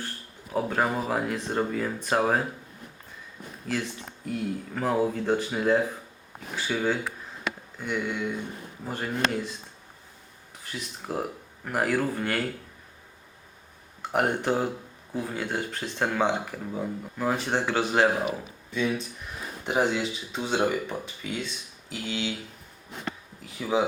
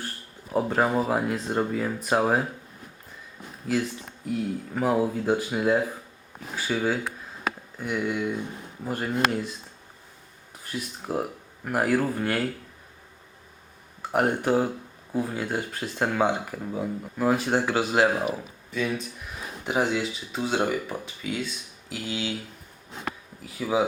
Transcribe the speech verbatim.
obramowanie zrobiłem całe. Jest i mało widoczny lew i krzywy. Yy, może nie jest wszystko najrówniej, ale to głównie też przez ten marker, bo on, no on się tak rozlewał. Więc teraz jeszcze tu zrobię podpis i, i chyba